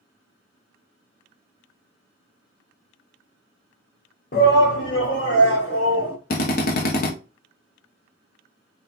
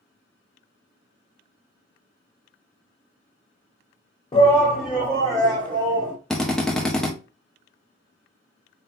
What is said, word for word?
Grow up in your whore, asshole.